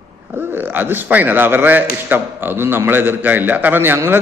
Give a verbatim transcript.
അത് അത് ഫൈൻ, അത് അവരുടെ ഇഷ്ടം, അതൊന്നും നമ്മളെ എതിർക്കാനില്ല. കാരണം ഞങ്ങൾ